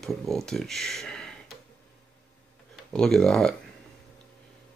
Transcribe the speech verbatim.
Put voltage. Oh, look at that.